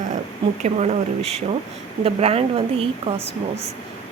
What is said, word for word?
முக்கியமான ஒரு விஷயம். இந்த பிராண்ட் வந்து இ காஸ்மோஸ்.